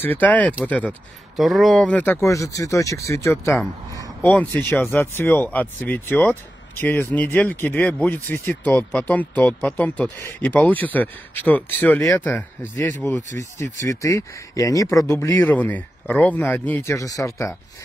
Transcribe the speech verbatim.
цветает вот этот, то ровно такой же цветочек цветет там. Он сейчас зацвел, отцветет. Через недельки-две будет цвести тот, потом тот, потом тот. И получится, что все лето здесь будут цвести цветы, и они продублированы, ровно одни и те же сорта.